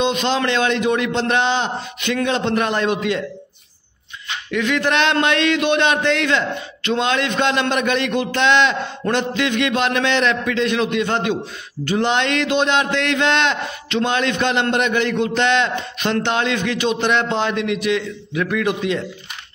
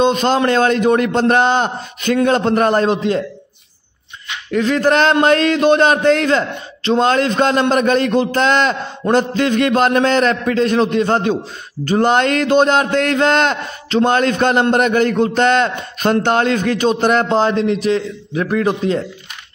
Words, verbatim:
तो सामने वाली जोड़ी पंद्रह सिंगल पंद्रह लाइव होती है। इसी तरह मई दो हजार तेईस चुवालीस का नंबर गली खुलता है, उनतीस की बानवे रेपिटेशन होती है साथियों। जुलाई दो हजार तेईस है, चुवालीस का नंबर है, गली खुलता है, सैतालीस की चौहत्तर है, पांच दिन नीचे रिपीट होती है।